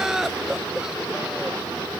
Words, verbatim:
(no speech)